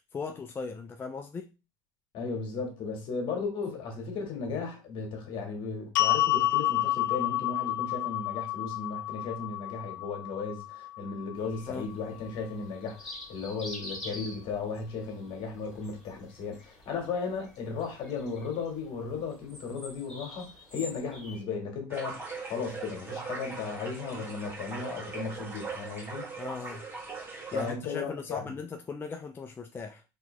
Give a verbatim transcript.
في وقت قصير، انت فاهم قصدي؟ ايوه بالظبط. بس برضه اصل فكره النجاح بتخ... يعني ب- تعرفه بتختلف من شخص لتاني. ممكن واحد يكون شايف ان النجاح فلوس، ان واحد تاني شايف ان النجاح هو الجواز، الجواز السعيد. واحد تاني شايف ان النجاح اللي هو الكارير بتاعه. واحد شايف ان النجاح ان هو يكون مرتاح نفسيا. انا في رايي هنا الراحه دي والرضا دي والرضا، كلمه الرضا دي والراحه هي النجاح بالنسبه لي. انك انت خلاص كده مفيش حاجه انت عايزها غير لما بتعملها او تكون مبسوط بيها. فاهم قصدي؟ اه. يعني انت فانت ايه شايف ان رايك صعب ان يعني؟ انت تكون ناجح وانت مش مرتاح؟